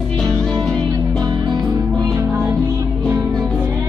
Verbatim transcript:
(no speech)